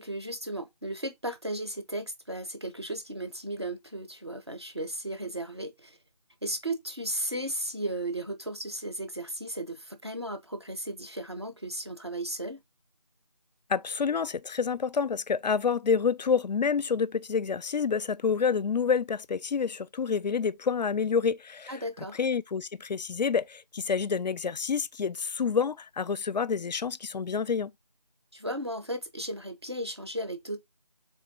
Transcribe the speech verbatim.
Que justement, le fait de partager ces textes, bah, c'est quelque chose qui m'intimide un peu, tu vois? Enfin, je suis assez réservée. Est-ce que tu sais si, heu, les retours de ces exercices aident vraiment à progresser différemment que si on travaille seul? Absolument, c'est très important parce qu'avoir des retours, même sur de petits exercices, bah, ça peut ouvrir de nouvelles perspectives et surtout révéler des points à améliorer. Ah Après, d'accord. il faut aussi préciser ben, qu'il s'agit d'un exercice qui aide souvent à recevoir des échanges qui sont bienveillants. Tu vois, moi, en fait, j'aimerais bien échanger avec d'autres